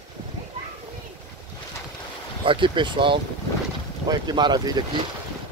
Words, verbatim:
Aqui, pessoal, olha que maravilha aqui.